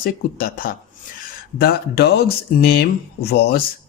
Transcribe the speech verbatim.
से कुत्ता था। The dog's name was